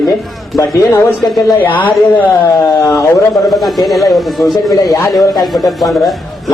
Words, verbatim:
But ಏನ್ ಅವಶ್ಯಕತೆ ಇಲ್ಲ, ಯಾರೇನು ಅವರ ಬರ್ಬೇಕಂತ ಏನಿಲ್ಲ. ಇವತ್ತು ಸೋಷಿಯಲ್ ಮೀಡಿಯಾ ಯಾವ ಲೆವೆಲ್ ಆಗ್ಬಿಟ್ಟಪ್ಪ ಅಂದ್ರ